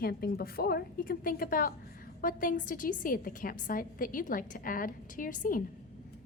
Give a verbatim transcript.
camping before, you can think about what things did you see at the campsite that you'd like to add to your scene.